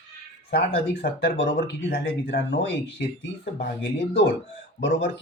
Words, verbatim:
साठ अधिक सत्तर बरोबर किती झाले मित्रांनो? एकशे तीस भागिले दोन बरोबर